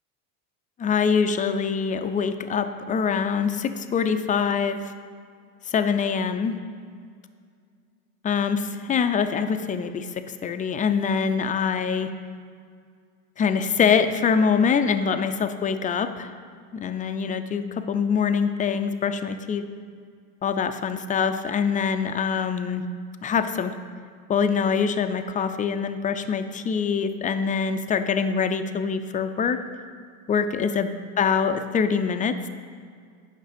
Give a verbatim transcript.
I usually wake up around six forty-five, seven a m. Um, s yeah, I would say maybe six thirty, and then I kinda sit for a moment and let myself wake up, and then, you know, do a couple morning things, brush my teeth, all that fun stuff, and then, um, have some well, no, I usually have my coffee and then brush my teeth and then start getting ready to leave for work. Work is about thirty minutes.